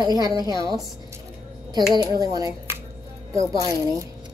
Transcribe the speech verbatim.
we had in the house because I didn't really want to go buy any.